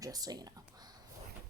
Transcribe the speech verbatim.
just so you know.